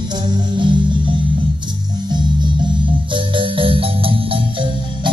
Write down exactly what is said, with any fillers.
Bye.